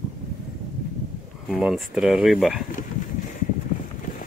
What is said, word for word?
Монстра рыба.